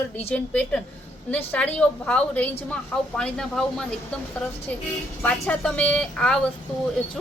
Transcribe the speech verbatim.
Design pattern ને સાડીઓ ભાવ રેન્જમાં હાવ પાણીના ભાવમાં એકદમ સરસ છે. પાછા તમે આ વસ્તુ